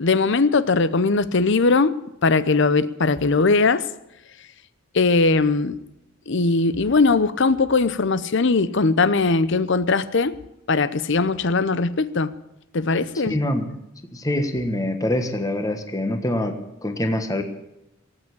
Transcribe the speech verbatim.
de momento te recomiendo este libro para que lo, para que lo veas. Eh, y, y bueno, busca un poco de información y contame qué encontraste para que sigamos charlando al respecto. ¿Te Sí, parece? no, sí, sí, me parece, la verdad es que no tengo con quién más hablar.